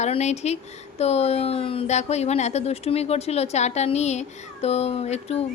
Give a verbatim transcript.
কারণেই ঠিক। তো দেখো ইভান এত দুষ্টুমি করছিল চাটা নিয়ে, তো একটু